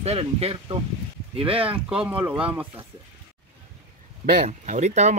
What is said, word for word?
hacer el injerto y vean cómo lo vamos a hacer. Vean, ahorita vamos